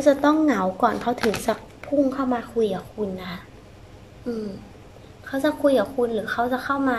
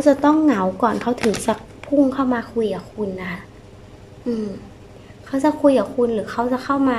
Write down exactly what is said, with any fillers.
จะต้องเหงาก่อนเขาถึงจะพุ่งเข้ามาคุยกับคุณนะคะอืมเขาจะคุยกับคุณหรือเขาจะเข้ามา